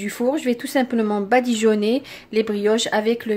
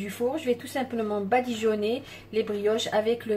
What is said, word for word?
du four. Je vais tout simplement badigeonner les brioches avec le